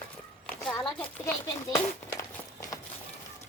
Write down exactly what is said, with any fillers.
చాలా గట్టిగా అయిపోయింది.